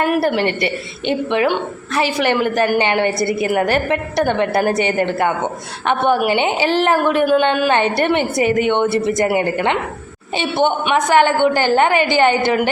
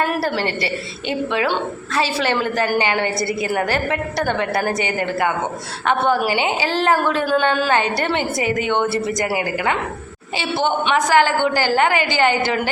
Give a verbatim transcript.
രണ്ട് മിനിറ്റ് ഇപ്പോഴും ഹൈ ഫ്ലെയിമിൽ തന്നെയാണ് വെച്ചിരിക്കുന്നത്. പെട്ടെന്ന് പെട്ടെന്ന് ചെയ്തെടുക്കാമോ. അപ്പോൾ അങ്ങനെ എല്ലാം കൂടി ഒന്ന് നന്നായിട്ട് മിക്സ് ചെയ്ത് യോജിപ്പിച്ചങ്ങ് എടുക്കണം. ഇപ്പോൾ മസാലക്കൂട്ടെല്ലാം റെഡി ആയിട്ടുണ്ട്.